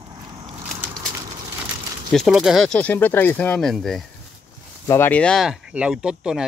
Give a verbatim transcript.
Y esto es lo que se ha hecho siempre tradicionalmente. La variedad, la autóctona